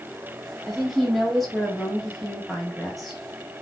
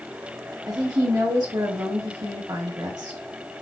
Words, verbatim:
I think he knows where alone he can be found best.